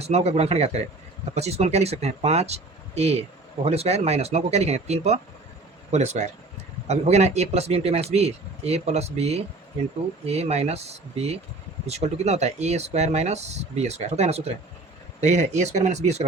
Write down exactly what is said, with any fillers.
नौ का गुणनखंड ज्ञात करें। तो पच्चीस को हम क्या लिख सकते हैं, पाँच ए होल स्क्वायर माइनस नौ को क्या लिखेंगे, तीन पर होल स्क्वायर। अब हो गया ना, ए plus B into A minus B, A plus B into A minus B equal to कितना होता है, ए स्क्वायर माइनस बी स्क्वायर होता है ना सूत्र। तो ये है ए स्क्वायर माइनस बी स्क्वायर